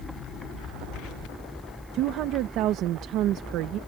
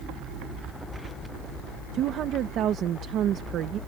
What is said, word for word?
two hundred thousand tons per year.